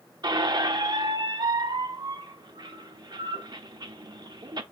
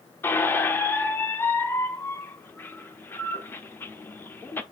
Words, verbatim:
(no speech)